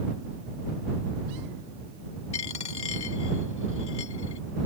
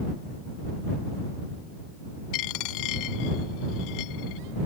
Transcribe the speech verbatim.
(no speech)